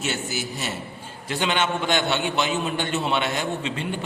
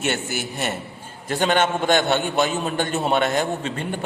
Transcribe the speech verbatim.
कैसे हैं। जैसे मैंने आपको बताया था कि वायुमंडल जो हमारा है वो विभिन्न